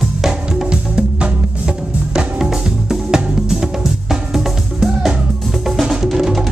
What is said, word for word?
(no speech)